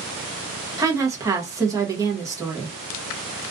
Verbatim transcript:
Time has passed since I began this story.